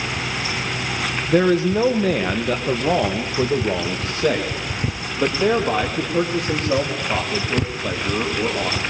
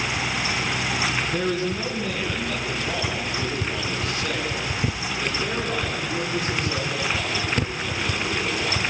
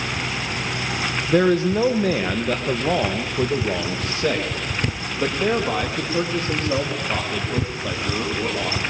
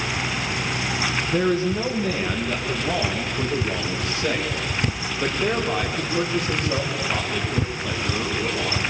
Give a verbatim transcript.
There is no man that the wrong for the wrong's sake, but thereby to purchase himself a profit or pleasure or honor.